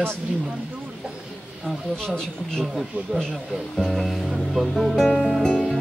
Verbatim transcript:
С временем. А, то сейчас еще куджа. Пожалуйста.